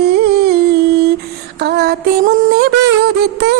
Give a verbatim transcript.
ഖാതിമുൻ Nabi Udith